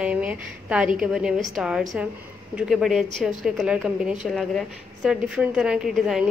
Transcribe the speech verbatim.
आए हुए हैं, तारी के बने हुए स्टार्स हैं जो कि बड़े अच्छे, उसके कलर कम्बिनेशन लग रहा है। इस तरह डिफरेंट तरह की डिज़ाइनिंग